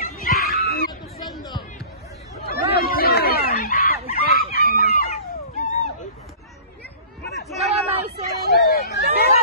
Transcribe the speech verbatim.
Go on, Mason.